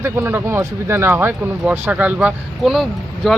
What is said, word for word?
কোনো রকম অসুবিধা না হয়, কোনো বর্ষাকাল বা কোনো জল